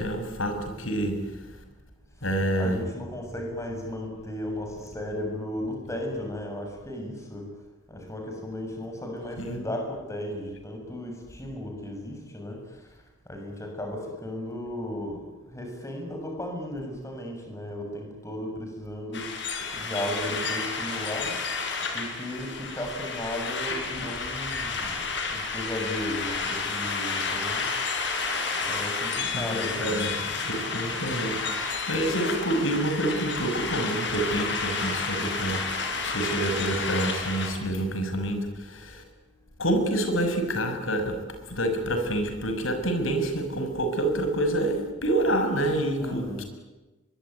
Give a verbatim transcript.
É o fato que é... a gente não consegue mais manter o nosso cérebro no tédio, né? Eu acho que é isso. Acho que é uma questão da gente não saber mais lidar com o tédio, de tanto estímulo que existe, né? A gente acaba ficando refém da dopamina, justamente, né? O tempo todo precisando de algo para estimular e que ficar sem nada e não pesadelo. É complicado, cara. Aí você descobriu uma pergunta um pouco importante para a gente fazer com a sociedade nesse mesmo pensamento. Como que isso vai ficar, cara, daqui para frente? Porque a tendência, como qualquer outra coisa, é piorar, né? E